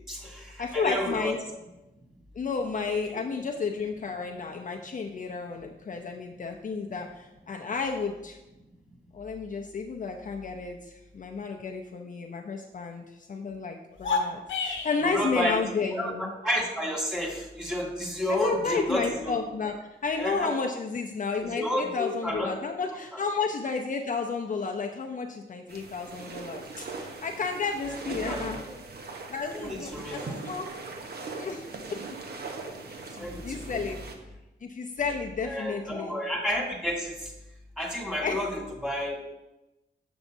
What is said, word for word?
I feel like my no, my I mean just a dream car right now. It might change later on because I mean there are things that and I would or let me just say even though I can't get it, my man will get it for me, my husband, something like why not? And You nice not men buy out it. You there. not buy it by yourself. It's your it's your I can own buy dream, it not his own. myself now. I know how much is this now. It's It's your ninety-eight own dream thousand and not dollars. How much how much is ninety-eight thousand dollars? Like how much is ninety-eight thousand dollars? I can get this thing. Uh-uh. Send it to me. Send it You to sell me. it. If you sell it, Uh, don't definitely. worry. I can help you get it. I think my brother to buy